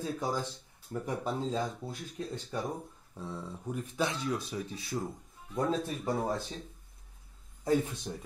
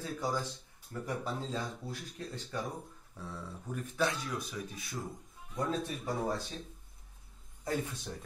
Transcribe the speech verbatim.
कर मे कर पन्ने लिहाज कोशिश कि अस करो हुरूफ तहजी सत शुरू। गोडनेथ बनो अलिफ सत